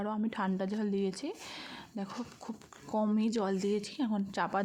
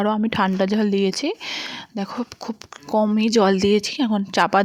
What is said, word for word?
আরও আমি ঠান্ডা জল দিয়েছি। দেখো খুব কমই জল দিয়েছি। এখন চাপা